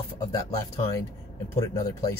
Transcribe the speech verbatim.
of that left hind and put it in other places.